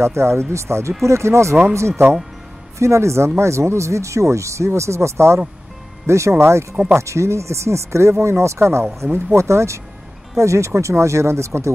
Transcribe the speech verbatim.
até a área do estádio. E por aqui nós vamos então finalizando mais um dos vídeos de hoje. Se vocês gostaram, deixem um like, compartilhem e se inscrevam em nosso canal. É muito importante para a gente continuar gerando esse conteúdo.